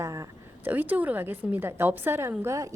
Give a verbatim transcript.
자, 위쪽으로 가겠습니다. 옆 사람과